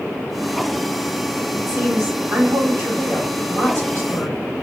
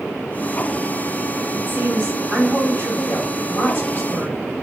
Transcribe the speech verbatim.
It seems unholy travail, lots of